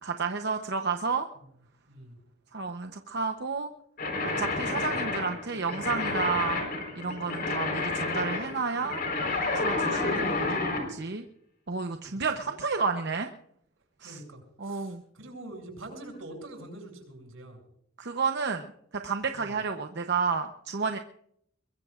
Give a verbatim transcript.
가자 해서 들어가서 사람 없는 척하고 어차피 사장님들한테 영상이나 이런 거는 다 미리 전달을 해놔야 틀어주시겠지. 어 이거 준비할 게 한두 개가 아니네. 그러니까. 어. 그리고 이제 반지를 또 어떻게 건네줄지도 문제야. 그거는 그냥 담백하게 하려고. 내가 주머니